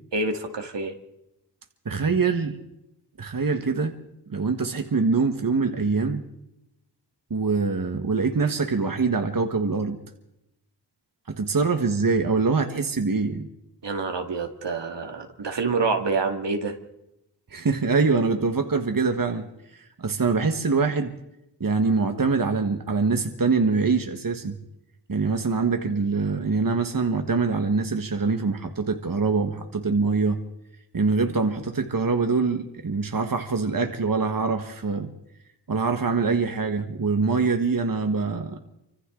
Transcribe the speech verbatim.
ايه بتفكر في ايه؟ تخيل تخيل كده لو انت صحيت من النوم في يوم من الايام و... ولقيت نفسك الوحيد على كوكب الارض، هتتصرف ازاي او اللي هو هتحس بايه؟ يا نهار ابيض، ده ده فيلم رعب يا عم، ايه ده؟ ايوه، انا كنت بفكر في كده فعلا. اصل انا بحس الواحد يعني معتمد على على الناس التانية انه يعيش اساسا. يعني مثلا عندك ال... يعني انا مثلا معتمد على الناس اللي شغالين في محطات الكهرباء ومحطات المية. يعني من غير بتوع محطات الكهرباء دول يعني مش هعرف احفظ الاكل ولا هعرف ولا هعرف اعمل اي حاجة. والمية دي انا ب...